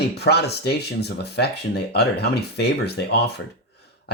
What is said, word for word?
many protestations of affection they uttered, how many favors they offered.